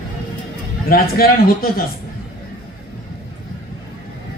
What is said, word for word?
राजकारण होतच असतं.